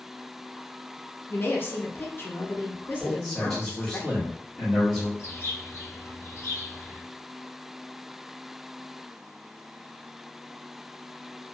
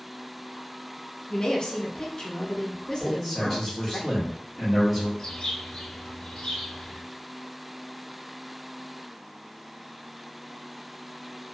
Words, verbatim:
You may have seen a picture of an inquisitive Both sexes mouse were tracking slim, you. and there was a